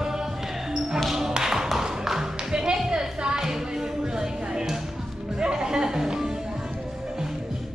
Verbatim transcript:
If it hit the side, it would really cut.